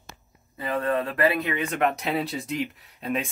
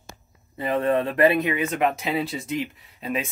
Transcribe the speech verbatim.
You know, the, the bedding here is about ten inches deep, and they